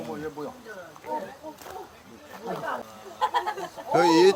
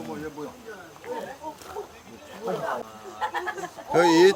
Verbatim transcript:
저희